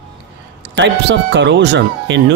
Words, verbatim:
Types of corrosion in